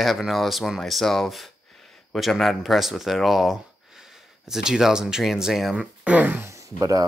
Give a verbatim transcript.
I have an L S one myself, which I'm not impressed with at all. It's a two thousand Trans Am, but uh,